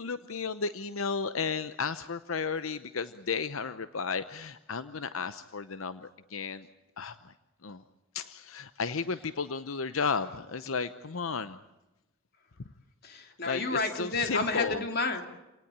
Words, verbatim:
loop me on the email and ask for priority because they haven't replied. I'm gonna ask for the number again. Oh my, oh. I hate when people don't do their job. It's like, come on, Now like you're right, it's cause so then I'm gonna have to simple. do mine.